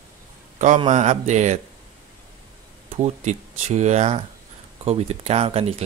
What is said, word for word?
ก็มาอัปเดตผู้ติดเชื้อโควิด สิบเก้า กันอีก